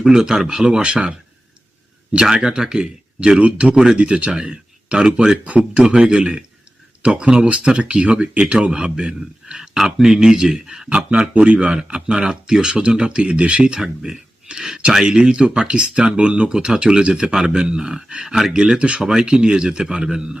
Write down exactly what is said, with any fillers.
এগুলো তার ভালোবাসার জায়গাটাকে যে রুদ্ধ করে দিতে চায়, তার উপরে ক্ষুব্ধ হয়ে গেলে তখন অবস্থাটা কি হবে এটাও ভাববেন। আপনি নিজে, আপনার পরিবার, আপনার আত্মীয় স্বজনরা তো এ দেশেই থাকবে, চাইলেই তো পাকিস্তান বা অন্য কোথাও চলে যেতে পারবেন না, আর গেলে তো সবাইকে নিয়ে যেতে পারবেন না।